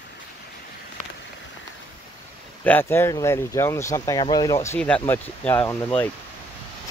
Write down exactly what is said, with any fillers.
That there, ladies and gentlemen, is something I really don't see that much uh, on the lake.